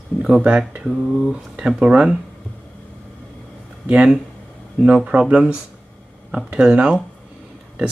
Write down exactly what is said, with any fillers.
Go back to Temple Run. Again, no problems up till now.